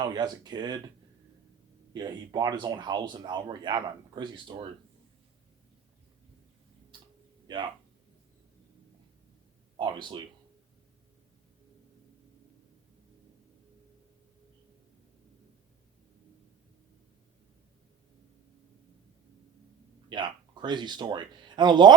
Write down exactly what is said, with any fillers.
He has a kid. Yeah, he bought his own house in Elmer. Yeah, man, crazy story. Yeah. Obviously. Yeah, crazy story. And a lot